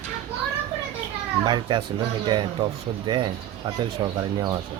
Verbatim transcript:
বাড়িতে আসলো এটা টপ সুদ দিয়ে পাতিল সহকারে নেওয়া আছে।